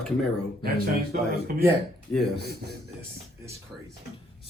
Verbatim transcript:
Camaro. That changed colors. Like, yeah, yeah. It's, it's, it's crazy.